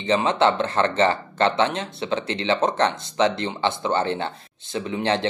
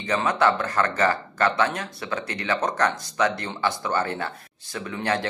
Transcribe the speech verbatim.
Tiga mata berharga, katanya seperti dilaporkan Stadium Astro Arena. Sebelumnya